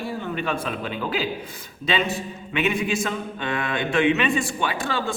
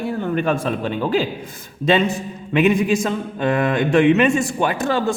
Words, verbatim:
Numerical solve करेंगे. Okay, then magnification, if the image is quarter of the